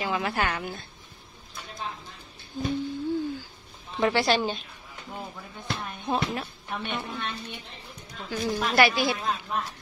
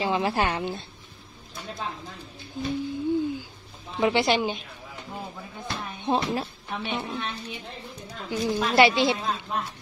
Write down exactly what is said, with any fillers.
ยังว่ามาถามนะบริไปใส่เนี่ยโอ้บริไปใส่เหาะเนาะทำแม่ไปหาเฮ็ดได้ที่เฮ็ด